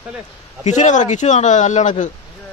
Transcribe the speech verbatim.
കിച്ചുനെ പറ, കിച്ചു നല്ല കണക്ക്